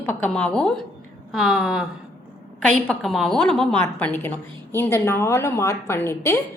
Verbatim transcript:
பக்கமாகவும் கை பக்கமாகவும் நம்ம மார்க் பண்ணிக்கணும். இந்த நாலும் மார்க் பண்ணிவிட்டு